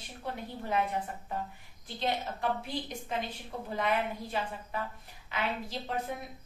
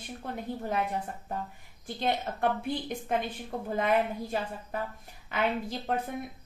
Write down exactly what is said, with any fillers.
Connection को नहीं भुलाया जा सकता, ठीक है, कभी इस कनेक्शन को भुलाया नहीं जा सकता। एंड ये पर्सन